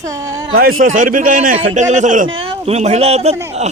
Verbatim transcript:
काय सर सरबीर काय नाही, खड्ड्यात गेलं सगळं. तुम्ही महिला आहात ना,